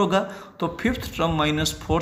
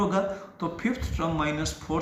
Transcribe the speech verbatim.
होगा तो fifth term minus fourth